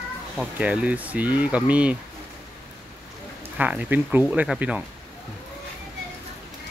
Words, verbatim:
พ่อแก่ฤาษีก็มีพระนี่เป็นกรุเลยครับพี่น้อง